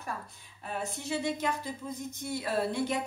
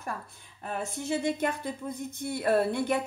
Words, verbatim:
Euh, si j'ai des cartes positives, euh, négatives,